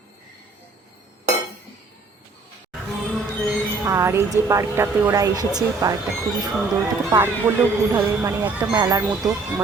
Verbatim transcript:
আর এই যে পার্কটাতে ওরা এসেছে, পার্কটা খুবই সুন্দর। এটাকে পার্ক বললেও ভুল হবে, মানে একটা মেলার মতো।